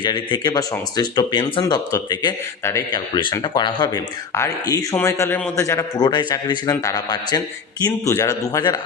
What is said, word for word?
Treasury থেকে বা সংশ্লিষ্ট পেনশন দপ্তর থেকে তার এই ক্যালকুলেশনটা করা হবে। আর এই সময়কালের মধ্যে যারা পুরোটাই চাকরি ছিলেন তারা পাচ্ছেন, কিন্তু যারা দু হাজার